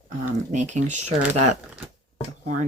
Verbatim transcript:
um, making sure that the horn